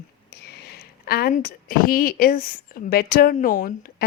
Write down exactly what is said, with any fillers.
and he is better known